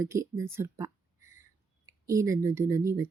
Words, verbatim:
ಬಗ್ಗೆ ನಾನು ಸ್ವಲ್ಪ ಏನನ್ನೋದು ನಾನು ಇವತ್ತು